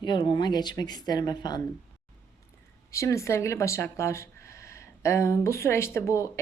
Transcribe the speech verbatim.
yorumuma geçmek isterim efendim. Şimdi sevgili Başaklar, bu süreçte bu